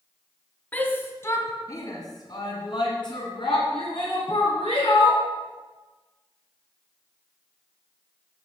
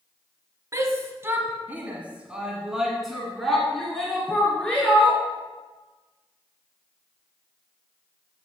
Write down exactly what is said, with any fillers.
Mister Penis, I'd like to wrap you in a burrito.